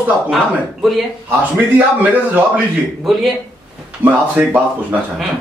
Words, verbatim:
आपको ना मैं बोलिए हाशमी जी, आप मेरे से जवाब लीजिए। बोलिए। मैं आपसे एक बात पूछना चाहता हूँ।